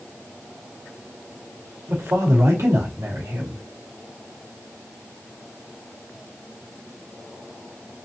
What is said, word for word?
But father, I cannot marry him.